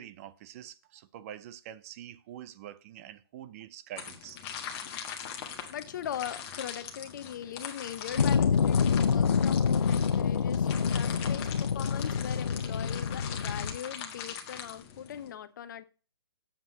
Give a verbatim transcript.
In offices, supervisors can see who is working and who needs guidance. But should all productivity really be measured by visibility? Work from home encourages task-based performance where employees are valued based on output and not on